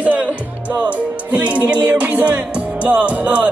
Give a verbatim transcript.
Lord, please give me a reason. Lord, Lord.